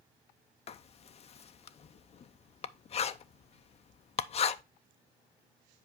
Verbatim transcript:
(no speech)